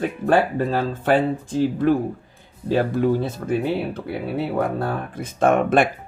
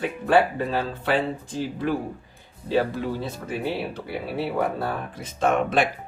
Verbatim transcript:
Strict Black dengan Fancy Blue. Dia blue-nya seperti ini. Untuk yang ini warna Crystal Black.